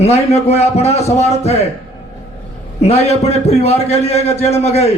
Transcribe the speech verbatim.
नहीं में कोई अपना स्वार्थ है, नहीं अपने परिवार के लिए जेल में गए।